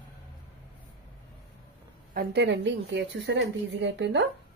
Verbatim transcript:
అంతేనండి. ఇంకే చూసారా ఎంత ఈజీగా అయిపోయిందో.